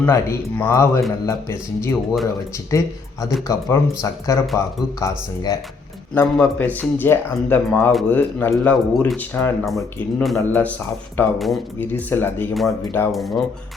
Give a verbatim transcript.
முன்னாடி மாவை நல்லா பிசைஞ்சு ஊற வச்சுட்டு அதுக்கப்புறம் சர்க்கரை பாகு காசுங்க. நம்ம பிசைஞ்ச அந்த மாவு நல்லா ஊறிச்சுன்னா நமக்கு இன்னும் நல்லா சாஃப்டாகவும் விரிசல் அதிகமாக விடாகவும்